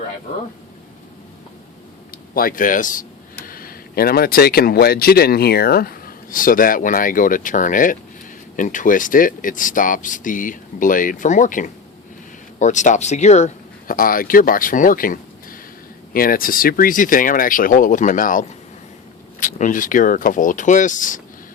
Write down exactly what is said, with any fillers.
Grabber. Like this. And I'm going to take and wedge it in here so that when I go to turn it and twist it, it stops the blade from working. Or it stops the gear uh, gearbox from working. And it's a super easy thing. I'm going to actually hold it with my mouth and just give her a couple of twists.